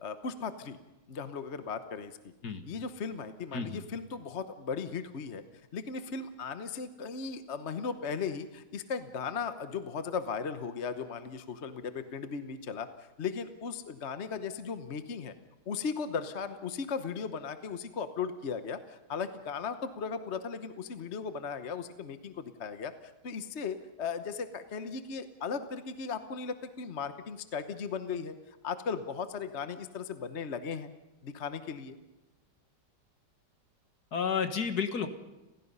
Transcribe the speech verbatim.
अ, Pushpa three जो हम लोग अगर बात करें इसकी, हुँ। ये जो फ़िल्म आई थी मान हुँ, लीजिए हुँ। फ़िल्म तो बहुत बड़ी हिट हुई है, लेकिन ये फ़िल्म आने से कई अ, महीनों पहले ही इसका एक गाना जो बहुत ज़्यादा वायरल हो गया, जो मान लीजिए सोशल मीडिया पे ट्रेंड भी भी चला, लेकिन उस गाने का जैसे जो मेकिंग है, उसी को दर्शा उसी का वीडियो बना के उसी को अपलोड किया गया। हालाँकि गाना तो पूरा का पूरा था, लेकिन उसी वीडियो को बनाया गया, उसी के मेकिंग को दिखाया गया। तो इससे अ, जैसे क कह लीजिए कि अलग तरीके की आपको नहीं लगता कोई मार्केटिंग स्ट्रैटेजी बन गई है? आजकल बहुत सारे गाने इस तरह से बनने लगे हैं, दिखाने के लिए। अ, जी, बिल्कुल।